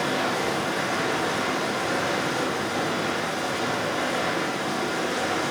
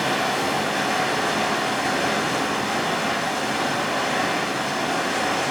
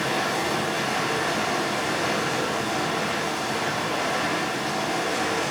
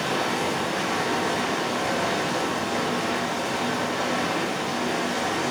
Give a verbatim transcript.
(no speech)